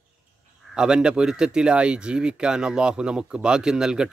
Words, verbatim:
അവൻ്റെ പൊരുത്തത്തിലായി ജീവിക്കാൻ അള്ളാഹു നമുക്ക് ഭാഗ്യം നൽകട്ടെ.